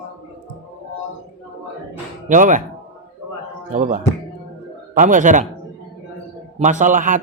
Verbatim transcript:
Gak apa-apa? Gak apa-apa. Paham gak sekarang? Masalah hati